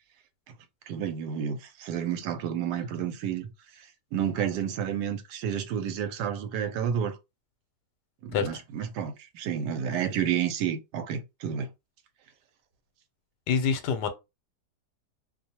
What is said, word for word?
Porque, tudo bem, eu, eu fazer uma estátua de uma mãe a perder um filho, não quer dizer necessariamente que sejas tu a dizer que sabes o que é aquela dor. Mas, mas pronto, sim, é a teoria em si, ok, tudo bem. Existe uma